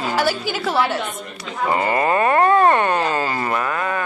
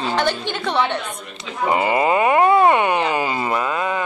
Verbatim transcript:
I like pina coladas. Oh, yeah. My.